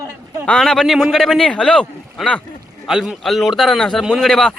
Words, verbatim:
ಅಣ್ಣ ಬನ್ನಿ ಮುಂದ್ಗಡೆ ಬನ್ನಿ. ಹಲೋ ಅಣ್ಣ, ಅಲ್ಲಿ ಅಲ್ಲಿ ನೋಡ್ತಾರಣ್ಣ ಸರ್ ಮುಂದ್ಗಡೆ ಬಾ.